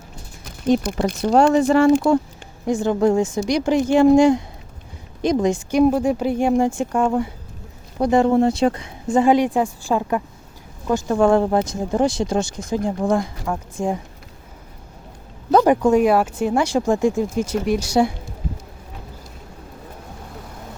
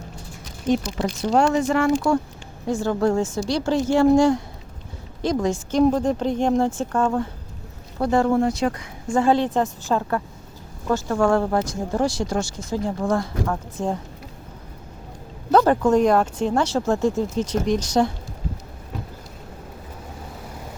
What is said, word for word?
І попрацювали зранку, і зробили собі приємне, і близьким буде приємно, цікаво, подаруночок. Взагалі ця сушарка коштувала, ви бачили, дорожче трошки, сьогодні була акція. Добре, коли є акції, нащо платити вдвічі більше?